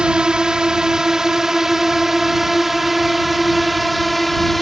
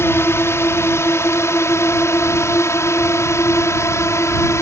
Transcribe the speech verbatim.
(no speech)